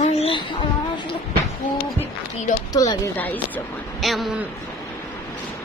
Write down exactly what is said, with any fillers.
আমার আসলে খুবই বিরক্ত লাগে গাইস যখন এমন